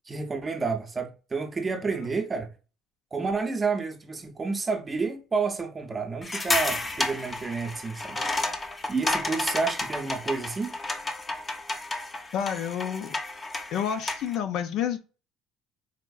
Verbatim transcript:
que recomendava, sabe? Então eu queria aprender, cara, como analisar mesmo, tipo assim, como saber qual ação comprar, não ficar pegando na internet, assim, sabe? E esse curso, você acha que tem alguma coisa assim? Cara, eu, eu acho que não, mas mesmo